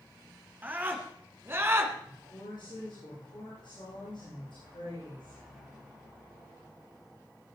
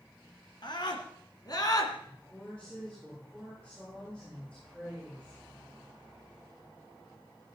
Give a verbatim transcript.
Ah! Ah! Choruses were folk songs and its praise.